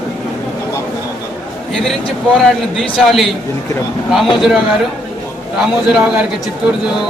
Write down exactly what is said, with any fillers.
ఎదిరించి పోరాడిన దీశాలి రామోజీరావు గారు. రామోజీరావు గారికి చిత్తూరు